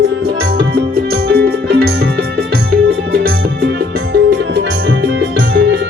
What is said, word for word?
(no speech)